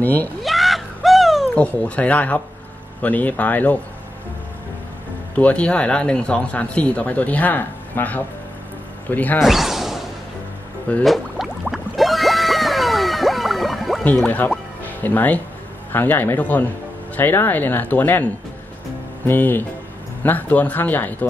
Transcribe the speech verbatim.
นี้โอ้โหใช้ได้ครับตัวนี้ไปโลกตัวที่เท่าไหร่ละหนึ่งสองสามสี่ต่อไปตัวที่ห้ามาครับตัวที่ห้าปึ๊บนี่เลยครับเห็นไหมหางใหญ่ไหมทุกคนใช้ได้เลยนะตัวแน่นนี่นะตัวข้างใหญ่ตัว